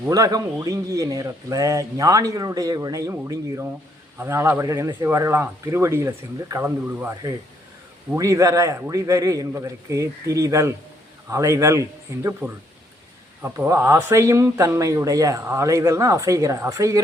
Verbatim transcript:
உலகம் ஒடுங்கிய நேரத்தில் ஞானிகளுடைய வினையும் ஒடுங்கிடும். அதனால் அவர்கள் என்ன செய்வார்களாம்? திருவடியில் சென்று கலந்து விடுவார்கள். உழிதர உழிதரு என்பதற்கு திரிதல், அலைதல் என்று பொருள். அப்போது அசையும் தன்மையுடைய, அலைதல்னால் அசைகிற அசைகிற